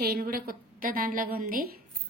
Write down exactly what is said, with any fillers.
Chain కూడా కొత్త దాంట్లాగా ఉంది.